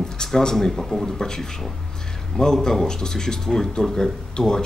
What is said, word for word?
сказанные по поводу почившего. Мало того, что существует только то, о